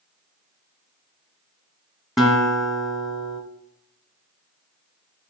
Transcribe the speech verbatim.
(no speech)